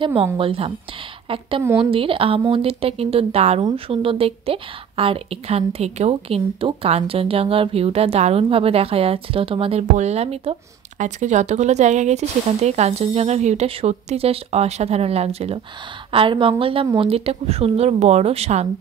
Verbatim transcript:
মঙ্গলধাম একটা মন্দির মন্দিরটা কিন্তু দারুণ সুন্দর দেখতে আর এখান থেকেও কিন্তু কাঞ্চনজঙ্ঘার ভিউটা দারুণভাবে দেখা যাচ্ছিল তোমাদের বললামই তো আজকে যতগুলো জায়গা গেছি সেখান থেকে কাঞ্চনজঙ্ঘার ভিউটা সত্যি জাস্ট অসাধারণ লাগছিল আর মঙ্গলধাম মন্দিরটা খুব সুন্দর বড় শান্ত